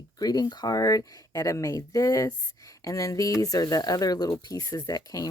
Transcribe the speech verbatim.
greeting card. Etta made this. And then these are the other little pieces that came